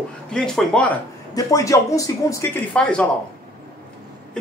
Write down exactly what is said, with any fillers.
O cliente foi embora, depois de alguns segundos, o que, que ele faz? Olha lá, ó.